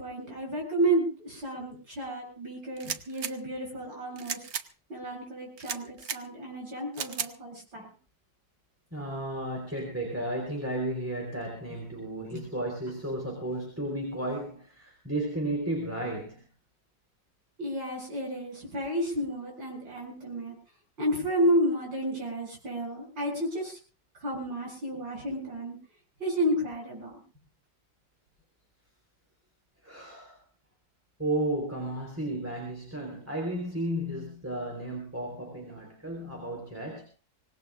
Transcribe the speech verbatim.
Right, I recommend some Chad because he has a beautiful, almost melancholic trumpet sound and a gentle vocal style. Uh, Chet Baker, I think I will hear that name too. His voice is so supposed to be quite distinctive, right? Yes, it is very smooth and intimate. And for a more modern jazz feel, I'd suggest Kamasi Washington. He's incredible. Oh, Kamasi Bangiston. I've been seeing his uh, name pop up in article about jazz.